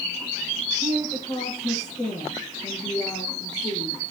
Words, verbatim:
Here the cosmos stands and beyond can see